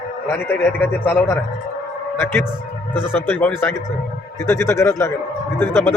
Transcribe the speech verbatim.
राणीताई या ठिकाणी ते चालवणार आहे. नक्कीच जसं संतोष भाऊनी सांगितलं, तिथं जिथं गरज लागेल तिथं तिथं मदत